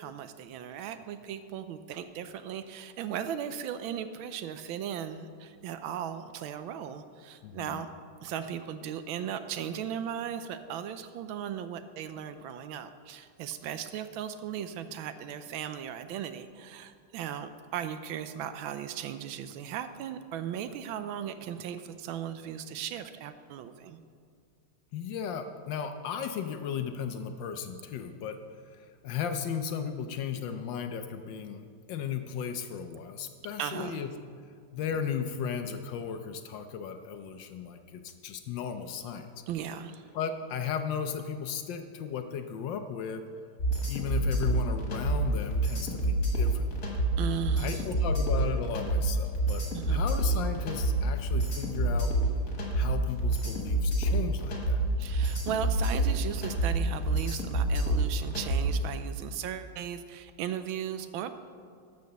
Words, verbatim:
how much they interact with people who think differently, and whether they feel any pressure to fit in at all play a role. Mhm. Now, some people do end up changing their minds, but others hold on to what they learned growing up, especially if those beliefs are tied to their family or identity. Now, are you curious about how these changes usually happen, or maybe how long it can take for someone's views to shift after moving? Yeah, now I think it really depends on the person too, but I have seen some people change their mind after being in a new place for a while, Uh especially huh. if their new friends or coworkers talk about evolution like it's just normal science. Yeah. But I have noticed that people stick to what they grew up with, even if everyone around them tends to think differently. I Mm. still talk about it a lot myself, but how do scientists actually figure out how people's beliefs change like that? Well, scientists usually study how beliefs about evolution change by using surveys, interviews, or